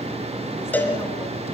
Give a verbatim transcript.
(no speech)